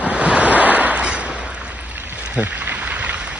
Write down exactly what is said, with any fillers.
(no speech)